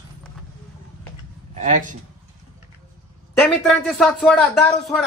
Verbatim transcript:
Action. त्या मित्रांचे साथ सोडा, दारू सोडा.